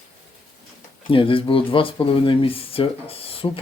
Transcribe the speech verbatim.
Ні, десь було два з половиною місяця супер.